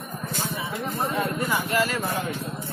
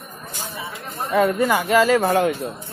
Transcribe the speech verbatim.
একদিন আগে আলে ভালো হইতো।